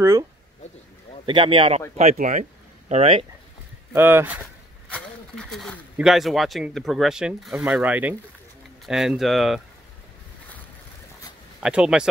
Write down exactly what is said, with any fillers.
crew. They got me out on pipeline. All right. Uh, you guys are watching the progression of my riding, and uh, I told myself